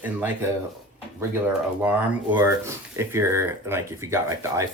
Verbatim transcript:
in like a regular alarm, or if you're like if you got like the iPhone